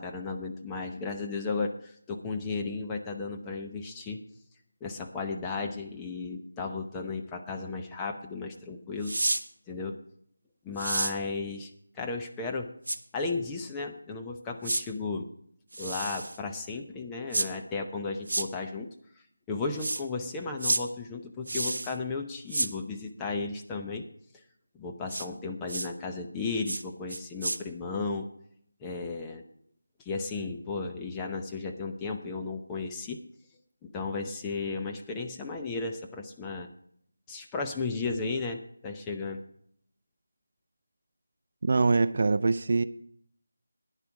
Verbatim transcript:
cara, não aguento mais. Graças a Deus eu agora tô com um dinheirinho, vai estar tá dando para investir nessa qualidade e tá voltando aí para casa mais rápido, mais tranquilo, entendeu? Mas, cara, eu espero... Além disso, né, eu não vou ficar contigo lá para sempre, né, até quando a gente voltar junto. Eu vou junto com você, mas não volto junto porque eu vou ficar no meu tio, vou visitar eles também. Vou passar um tempo ali na casa deles, vou conhecer meu primão, é, que assim, pô, ele já nasceu já tem um tempo e eu não o conheci. Então vai ser uma experiência maneira essa próxima, esses próximos dias aí, né? Tá chegando. Não, é, cara, vai ser